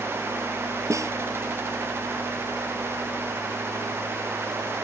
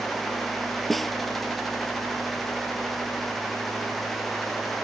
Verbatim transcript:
(no speech)